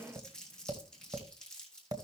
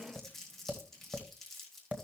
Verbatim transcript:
(no speech)